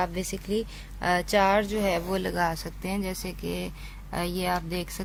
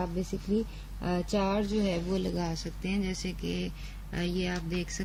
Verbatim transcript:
आप बेसिकली चार जो है वो लगा सकते हैं। जैसे कि ये आप देख सकते